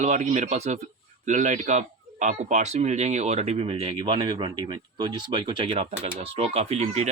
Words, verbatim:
सलवार की मेरे पास flood light का आपको पार्ट्स भी मिल जाएंगे और रेडी भी मिल जाएगी वन वे वारंटी में। तो जिस भाई को चाहिए रब्ता कर सकते हैं। स्टॉक काफ़ी लिमिटेड है।